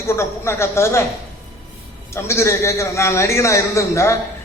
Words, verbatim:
கூட்ட புண்ணாக்கா தர தம்பிதுரையை கேட்குறேன். நான் நடிகனாக இருந்திருந்தா